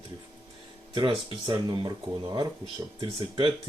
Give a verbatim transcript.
Тираж спеціального маркованого аркуша тридцять п'ять